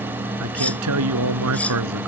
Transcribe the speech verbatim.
I can't tell you all my personal